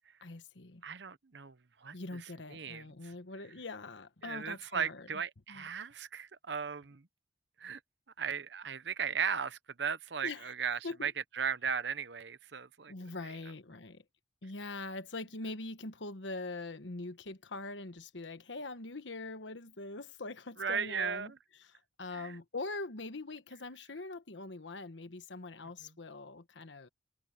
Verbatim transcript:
I see. I don't know what You don't this get it, right? means. You're like, "What it" yeah. Oh, And that's it's like, do hard. I Mm. ask? Um, I I think I asked, but that's like, oh gosh, it might get drowned out anyway, so it's like, okay, Right, um right. Yeah, it's like you maybe you can pull the new kid card and just be like, "Hey, I'm new here. What is this? Like, what's Right, going yeah. on?" Um, or maybe wait, 'cause I'm sure you're not the only one. Maybe someone else Mhm. will kind of